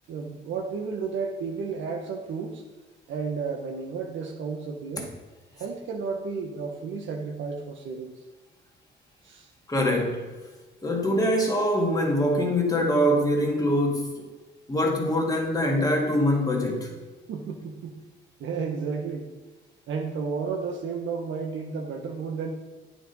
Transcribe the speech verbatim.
Uh, what we will do that we will add some fruits, and uh, whenever discounts appear, health cannot be uh, fully sacrificed for savings. Correct. Uh, today I saw a woman walking with a dog wearing clothes worth more than the entire two month budget. Yeah, exactly. And tomorrow the same dog might eat the better food than